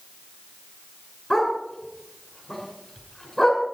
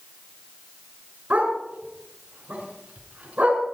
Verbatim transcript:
(no speech)